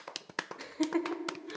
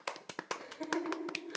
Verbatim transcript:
(no speech)